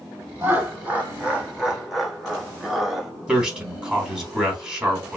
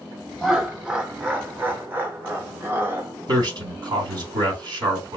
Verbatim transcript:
Thurston caught his breath sharply.